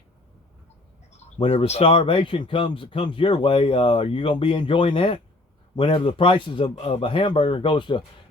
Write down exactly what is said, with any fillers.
Whenever starvation comes comes your way, uh, are you going to be enjoying that? Whenever the prices of, of a hamburger goes to